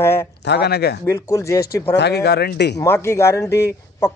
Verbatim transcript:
है था का ना क्या बिल्कुल जीएसटी फर्म की गारंटी माँ की गारंटी